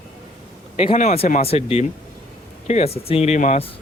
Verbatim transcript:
এখানেও আছে মাছের ডিম, ঠিক আছে, চিংড়ি মাছ,